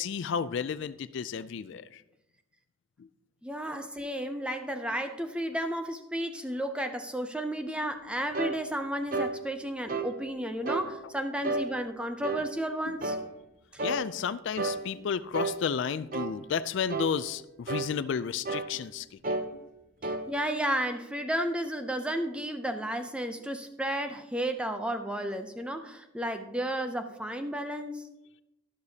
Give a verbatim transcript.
see how relevant it is everywhere. Yeah, same. Like the right to freedom of speech. Look at a social media. Every day, someone is expressing an opinion. You know, sometimes even controversial ones. Yeah, and sometimes people cross the line too. That's when those reasonable restrictions kick in. Yeah, yeah, and freedom does, doesn't give the license to spread hate or or violence. You know, like there's a fine balance.